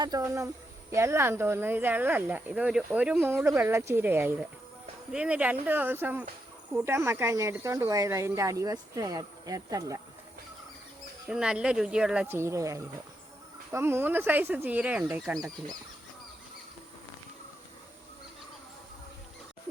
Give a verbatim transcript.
തോന്നും വെള്ളം തോന്നും. ഇത് വെള്ളമല്ല, ഇതൊരു ഒരു മൂട് വെള്ളച്ചീരയാണ്. ഇത് ഇതിൽ നിന്ന് രണ്ട് ദിവസം കൂട്ടാൻ വെക്കാൻ ഞാൻ എടുത്തുകൊണ്ട് പോയത് അതിൻ്റെ അടിവശത്ത് എത്തല്ല. ഇത് നല്ല രുചിയുള്ള ചീരയായത്. ഇപ്പം മൂന്ന് സൈസ് ചീരയുണ്ട് ഈ കണ്ടത്തിൽ.